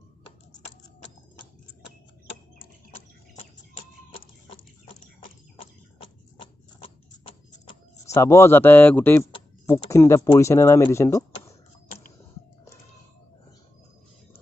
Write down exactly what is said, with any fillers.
চাব যাতে গোটেই পোকখিনিতে পৰিছে নে নাই মেডিচিনটো